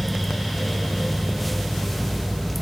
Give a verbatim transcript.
(no speech)